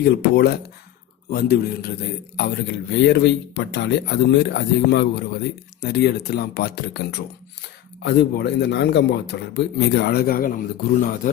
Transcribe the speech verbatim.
போல வந்து விடுகின்றது. அவர்கள் வியர்வை பட்டாலே அதுமாரி அதிகமாக வருவதை நிறைய இடத்துல நாம் பார்த்திருக்கின்றோம். அதுபோல இந்த நான்காம் பாவ தொடர்பு மிக அழகாக நமது குருநாதர்